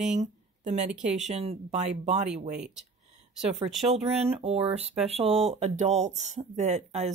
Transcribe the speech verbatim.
the medication by body weight. So for children or special adults that is